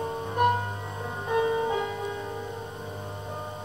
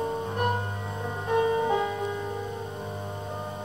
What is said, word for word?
(no speech)